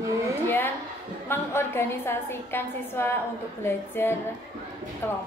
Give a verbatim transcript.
kemudian mengorganisasikan siswa untuk belajar kelompok.